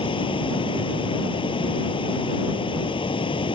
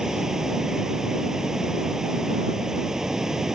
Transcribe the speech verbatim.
(no speech)